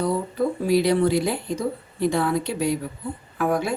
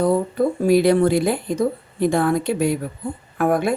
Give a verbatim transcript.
Low to medium ಉರಿಲೇ ಇದು ನಿಧಾನಕ್ಕೆ ಬೇಯಬೇಕು. ಆವಾಗಲೇ